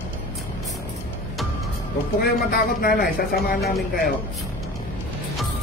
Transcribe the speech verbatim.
Huwag po kayong matakot, nanay. Sasamahan namin kayo.